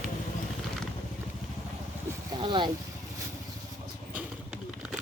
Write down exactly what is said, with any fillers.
Alay.